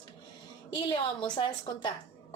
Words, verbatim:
y le vamos a descontar